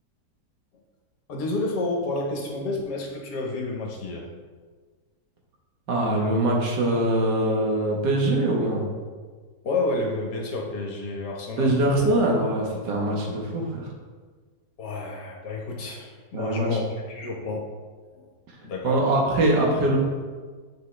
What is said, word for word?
Ah, désolé frérot pour la question bête, mais est-ce que tu as vu le match d'hier? Ah, le match euh, P S G ou bien? Ouais, ouais, le- bien sûr, P S G Arsenal. P S G Arsenal, ouais, c'était un match de fou, frère. Ouais, bah écoute, C'était moi un je m'en match. remets toujours pas. D'accord? Euh, Après, après le